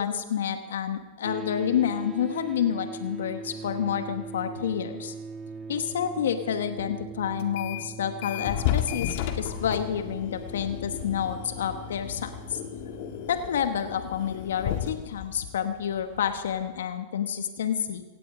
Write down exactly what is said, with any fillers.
once met an elderly man who had been watching birds for more than forty years. He said he could identify most local species just by hearing the faintest notes of their songs. That level of familiarity comes from pure passion and consistency.